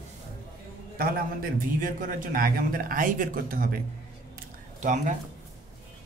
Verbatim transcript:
তাহলে আমাদের ভি বের করার জন্য আগে আমাদের আই বের করতে হবে। তো আমরা